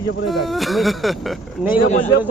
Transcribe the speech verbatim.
नाही